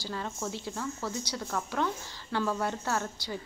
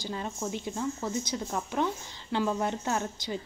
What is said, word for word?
கொஞ்ச நேரம் கொதிக்கட்டும். கொதிச்சதுக்கு அப்புறம் நம்ம வறுத்து அரைச்சு